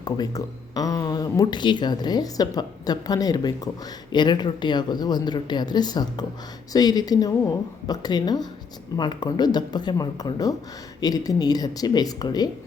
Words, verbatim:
ಹಾಕ್ಕೋಬೇಕು. ಮುಟ್ಕಿಗಾದರೆ ಸ್ವಲ್ಪ ದಪ್ಪನೇ ಇರಬೇಕು. ಎರಡು ರೊಟ್ಟಿ ಆಗೋದು, ಒಂದು ರೊಟ್ಟಿ ಆದರೆ ಸಾಕು. ಸೊ ಈ ರೀತಿ ನಾವು ಬಕ್ರಿನ ಮಾಡಿಕೊಂಡು ದಪ್ಪಕ್ಕೆ ಮಾಡಿಕೊಂಡು ಈ ರೀತಿ ನೀರು ಹಚ್ಚಿ ಬೇಯಿಸ್ಕೊಳ್ಳಿ.